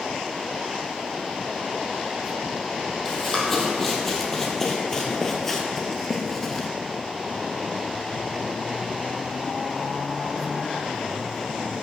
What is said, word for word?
(no speech)